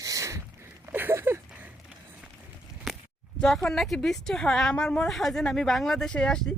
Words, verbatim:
যখন নাকি বৃষ্টি হয় আমার মনে হয় যেন আমি বাংলাদেশে আসি।